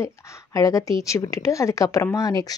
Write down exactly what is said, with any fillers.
அழகாக தேய்ச்சி விட்டுட்டு அதுக்கப்புறமா நெக்ஸ்ட்